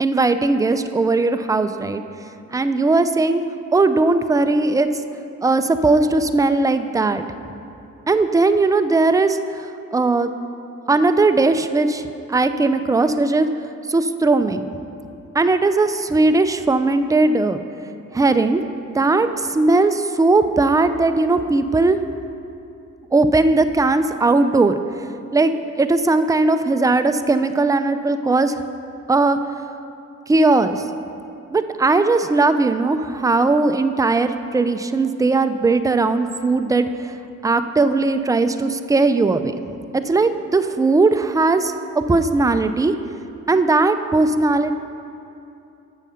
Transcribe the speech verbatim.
inviting guests over your house, right? And you are saying, oh, don't worry, it's uh, supposed to smell like that. And then, you know, there is uh, another dish which I came across, which is sustromi. And it is a Swedish fermented uh, herring that smells so bad that, you know, people open the cans outdoor. Like it is some kind of hazardous chemical and it will cause a chaos. But I just love, you know, how entire traditions they are built around food that actively tries to scare you away. It's like the food has a personality, and that personality